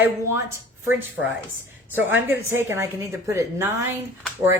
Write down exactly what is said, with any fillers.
I want French fries. So I'm going to take, and I can either put it nine or I